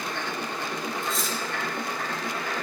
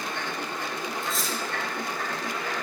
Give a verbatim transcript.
(no speech)